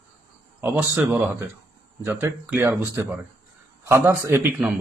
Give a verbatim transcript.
অবশ্যই বড় হাতের, যাতে ক্লিয়ার বুঝতে পারে। Father's epic number